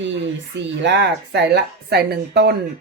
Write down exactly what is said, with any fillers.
สี่รากใส่ละใส่หนึ่งต้น